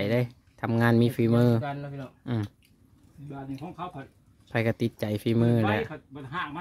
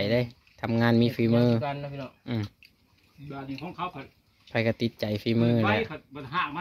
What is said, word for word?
ได้ทำงานมีฝีมืออืมของเขาไปกระติดใจฝีมือเลย